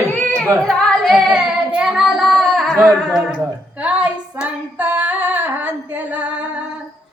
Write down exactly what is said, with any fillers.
देहाला काय सांगता त्याला